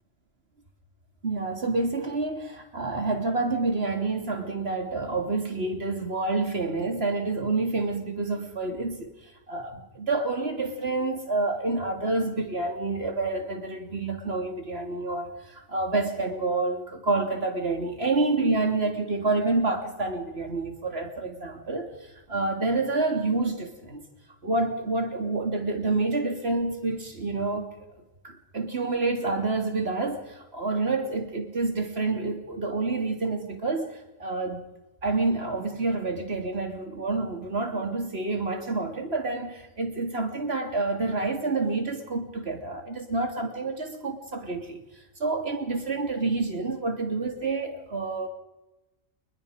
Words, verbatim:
Yeah, so basically, uh, Hyderabadi biryani is something that uh, obviously it is world famous, and it is only famous because of uh, its. Uh, the only difference uh, in others biryani, uh, where- whether it be Lucknowi biryani or uh, West Bengal, K- Kolkata biryani, any biryani that you take, or even Pakistani biryani, for for example, uh, there is a huge difference. What what, what the, the the major difference, which you know accumulates others with us, or you know it's, it, it is different. The only reason is because uh, I mean, obviously you're a vegetarian. I do, want, do not want to say much about it, but then it's it's something that uh, the rice and the meat is cooked together. It is not something which is cooked separately. So in different regions, what they do is they uh,